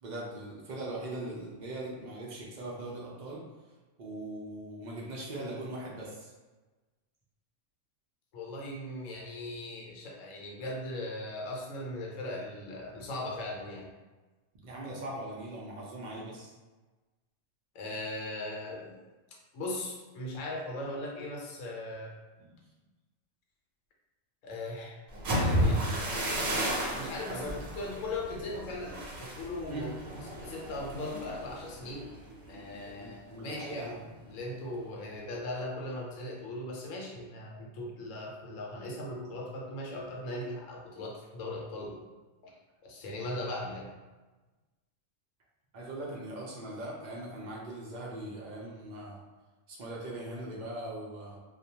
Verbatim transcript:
بجد الفرقه الوحيده اللي هي ما عرفش يكسبها في دوري الابطال، وما جبناش فيها الا جون واحد بس. والله م- يعني ش... يعني بجد آه، ارسنال من الفرق ال- الصعبه فعلا يعني. دي عامله صعبه ولا نيله، هم حظهم عالي بس. أه بص مش عارف والله اقول لك ايه، بس أه أه يعني مش عارف، بس انتوا عارف. انتوا كل ما بتتزنقوا فعلا بتقولوا مم. ست ابطال في اخر عشر سنين. أه ماشي يا عم، اللي انتوا يعني ده ده اللي كل ما بتتزنق تقولوا، بس ماشي ما انتوا ل- لو هنقيسها بالبطولات فانتوا ماشي اكتر نادي حقق بطولات في دوري الابطال، بس يعني ماذا بعد كده؟ عايز اقول لك ان ارسنال ده ايام ما كان معاه الجيل الذهبي، ايام آه، اسمه إيه ده، تيري هنري بقى